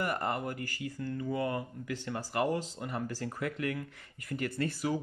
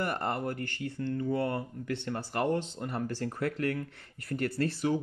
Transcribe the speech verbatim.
aber die schießen nur ein bisschen was raus und haben ein bisschen Crackling. Ich finde die jetzt nicht so